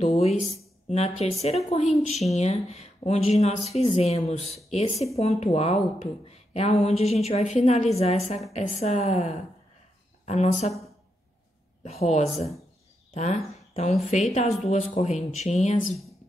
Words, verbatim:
dois, na terceira correntinha, onde nós fizemos esse ponto alto, é aonde a gente vai finalizar essa, essa, a nossa rosa, tá? Então, feita as duas correntinhas,